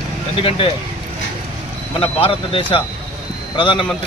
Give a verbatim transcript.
ఎందుకంటే మన భారతదేశ ప్రధానమంత్రి